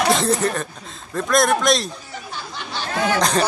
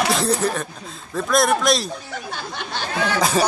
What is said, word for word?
Replay, replay.